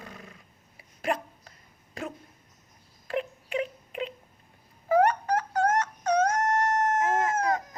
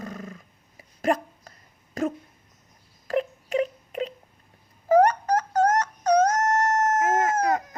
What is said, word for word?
Brak, bruk, krik, krik, krik.